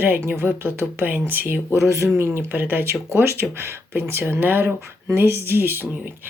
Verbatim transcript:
Середню виплату пенсії у розумінні передачі коштів пенсіонеру не здійснюють.